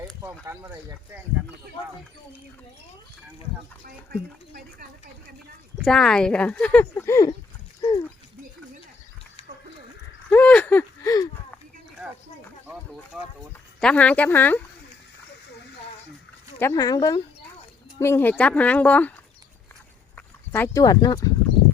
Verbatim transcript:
พร้อมกันมาเลยอยากแจ้งกันกับว่าไปด้วยกันไปด้วยกันไม่ได้ใช่ค่ะจับหางจับหางจับหางเบิ้งมิ่งให้จับหางบ่สายจวดเนาะ